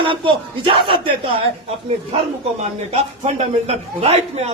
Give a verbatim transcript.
हमको इजाजत देता है अपने धर्म को मानने का, फंडामेंटल राइट में